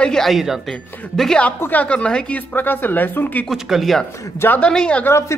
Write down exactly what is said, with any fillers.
आइए जानते हैं। देखिए आपको क्या करना है कि इस प्रकार से लहसुन की कुछ कलियां, ज्यादा नहीं, अगर आप सिर्फ